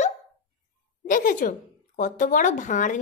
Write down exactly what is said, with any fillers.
দেখেছো কত বড় ভাঁড়